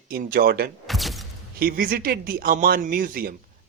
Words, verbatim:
In Jordan, he visited the Amman Museum